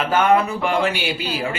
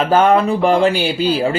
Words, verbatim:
அதானுபவனேதி அப்படி